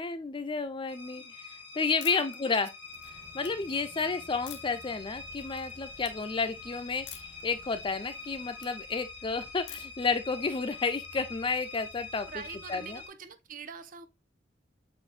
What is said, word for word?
And जवानी। तो ये भी हम पूरा मतलब ये सारे सॉन्ग्स ऐसे हैं ना कि मैं मतलब क्या कहूँ लड़कियों में एक होता है ना कि मतलब एक लड़कों की बुराई करना एक ऐसा टॉपिक बुराई होता है करने का ना। कुछ ना कीड़ा सा